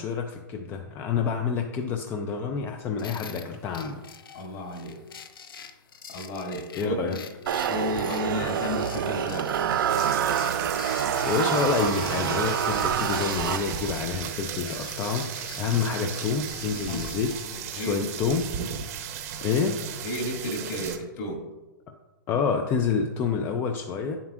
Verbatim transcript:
ايه رايك في الكبده؟ انا بعمل لك كبده اسكندراني احسن من اي حد اكلتها عنه. الله عليك الله عليك. ايه رايك؟ ايش ولا اي حاجه، هي الكبده تيجي زي ما هي، تجيب عليها الفلفل تقطعه، اهم حاجه الثوم، تنزل بالزيت شويه ثوم. ايه هي دي التركية الثوم. اه تنزل الثوم الاول شويه